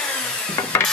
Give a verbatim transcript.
(no speech)